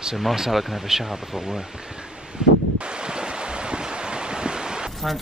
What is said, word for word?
so Marcella can have a shower before work. Time